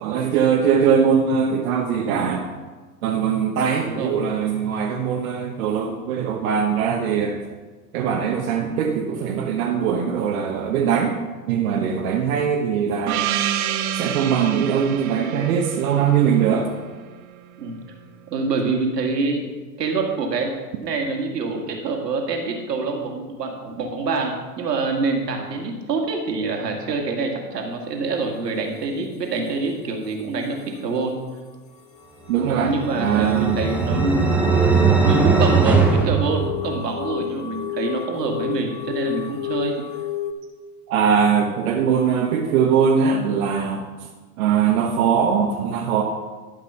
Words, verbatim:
Hoặc là chơi chơi chơi môn ờ, thể thao gì cả, bằng bằng tay, ví dụ là ngoài các môn ờ, cầu lông với bóng bàn ra thì các bạn ấy mà sang pick thì cũng phải mất đến năm buổi bắt đầu là biết đánh. Nhưng mà để mà đánh hay thì là sẽ không bằng những ông đánh tennis lâu năm như mình được. Ừ. Ừ, bởi vì mình thấy cái luật của cái này là như kiểu kết hợp với tennis, cầu lông, bóng bóng, bóng bàn, nhưng mà nền tảng tennis tốt ấy thì là chơi cái này chắc chắn nó sẽ dễ rồi. Người đánh tennis biết đánh tennis kiểu gì cũng đánh được pickleball. Đúng rồi bạn. Nhưng mà à... mình thấy nó đúng cầm bóng pickleball, cầm bóng rồi nhưng mà mình thấy nó không hợp với mình cho nên là mình không chơi. À, cái môn pickleball á là à, nó khó, nó khó